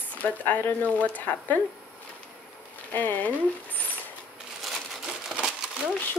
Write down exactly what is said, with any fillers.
but I don't know what happened. And no shoes.